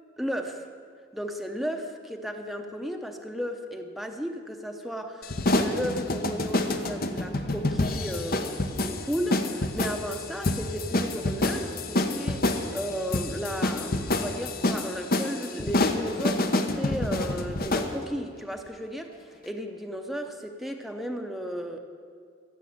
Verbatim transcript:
l'œuf. Donc, c'est l'œuf qui est arrivé en premier parce que l'œuf est basique, que ce soit l'œuf avec la coquille euh, de poule. Mais avant ça, c'était toujours l'œuf qui était euh, la, on va dire, par laquelle les dinosaures étaient euh, de la coquille. Tu vois ce que je veux dire? Et les dinosaures, c'était quand même le...